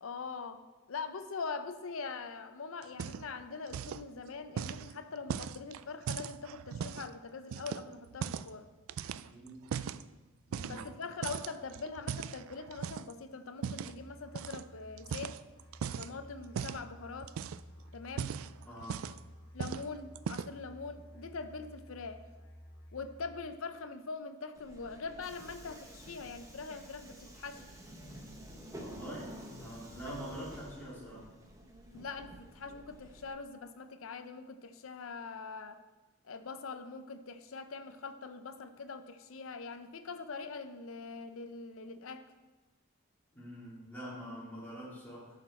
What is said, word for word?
اه لا بص هو بص هي ماما يعني احنا عندنا اسلوب من زمان ان احنا حتى لو محضرين الفرخه لازم تاخد تشويحه على البوتاجاز الاول قبل ما نحطها في الفرن. بس الفرخه لو انت متبلها مثلا تتبيلتها مثلا بسيطه، انت ممكن تجيب مثلا تضرب زيت، طماطم، سبع بهارات، تمام، ليمون، عصير ليمون، دي تتبيله الفراخ، وتتبل الفرخه من فوق ومن تحت ومن جوه، غير بقى لما انت هتحشيها يعني الفراخ هي الفراخ بتتحشي. لا ما جربتش احشيها الصراحه. لا انت بتتحشي، ممكن تحشيها رز بسمتك عادي، ممكن تحشيها بصل، ممكن تحشيها تعمل خلطه للبصل كده وتحشيها، يعني في كذا طريقه لل... لل... للاكل. امم لا ما ما جربتش الصراحه.